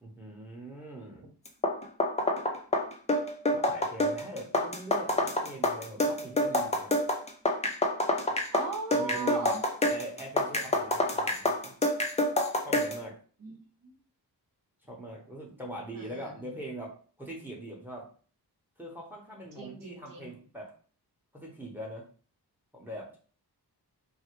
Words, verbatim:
อืมก็หลายเพลงนะถ้าเลือกเพลงอะไรผมก็มีเพลงแอดเป็นที่ชอบมากชอบมากรู้สึกจังหวะดีแล้วก็เนื้อเพลงแบบโพสิทีฟดีผมชอบคือเขาค่อนข้างเป็นวงที่ทำเพลงแบบโพสิทีฟแล้วนะผมเลย